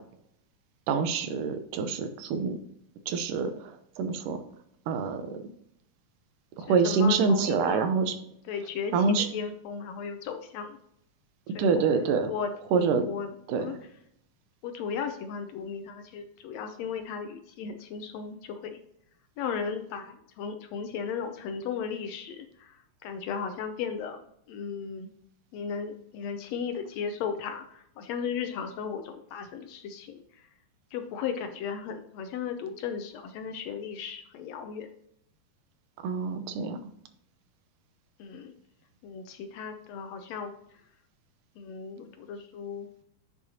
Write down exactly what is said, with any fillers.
当时就是主就是怎么说呃会兴盛起来，然后对崛起的巅峰，然后又走向。对对对，或者我对。我主要喜欢读米汤，其实主要是因为他的语气很轻松，就会让人把从从前那种沉重的历史，感觉好像变得嗯，你能你能轻易的接受它，好像是日常生活中发生的事情，就不会感觉很好像在读正史，好像在学历史，很遥远。哦，这样。嗯嗯，其他的好像嗯，我读的书。